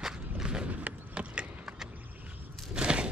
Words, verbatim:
(no speech)